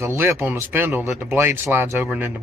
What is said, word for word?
a lip on the spindle that the blade slides over and then the